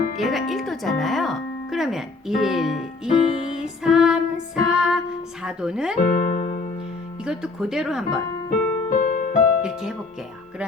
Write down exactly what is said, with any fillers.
얘가 일 도잖아요. 그러면 일, 이, 삼, 사, 사 도는 이것도 그대로 한번 이렇게 해볼게요.